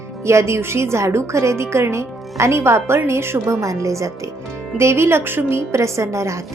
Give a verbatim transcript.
या दिवशी झाडू खरेदी करणे आणि वापरणे शुभ मानले जाते. देवी लक्ष्मी प्रसन्न राहते.